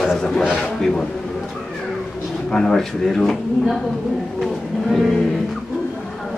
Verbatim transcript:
baraza baraza kwibona abana bacu rero